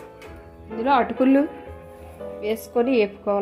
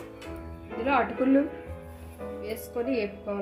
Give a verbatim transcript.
ఇందులో అటుకులు వేసుకొని వేపుకోవాలి.